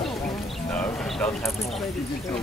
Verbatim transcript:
No, but it does have more.